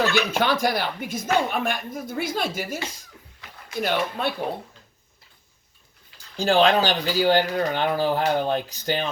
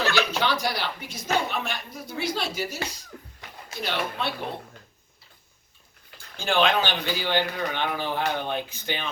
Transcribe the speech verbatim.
getting content out because no, I'm at, the reason I did this, you know, Michael, you know, I don't have a video editor and I don't know how to like stay on